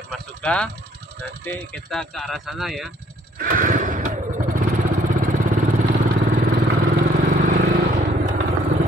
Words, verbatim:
Masukkan, nanti kita ke arah sana ya.